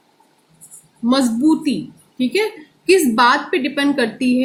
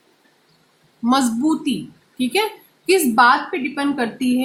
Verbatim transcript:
मजबूती, ठीक है, किस बात पे डिपेंड करती है?